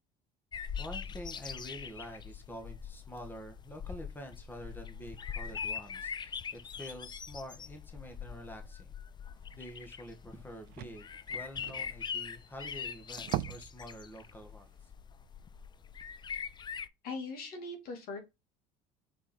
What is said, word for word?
One thing I really like is going to smaller, local events rather than big, crowded ones. It feels more intimate and relaxing. Do you usually prefer big, well known holiday events or smaller local ones? I usually prefer